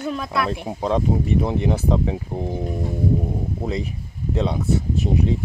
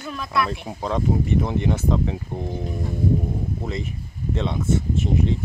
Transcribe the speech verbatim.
Jumătate. Am mai cumpărat un bidon din ăsta pentru ulei de lanț, cinci litri.